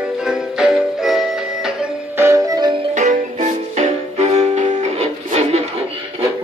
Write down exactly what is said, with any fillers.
(no speech)